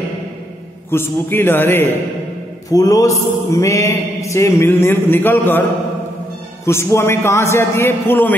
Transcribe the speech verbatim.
खुशबू की लहरें फूलों में से मिल निकलकर, खुशबू हमें कहां से आती है? फूलों में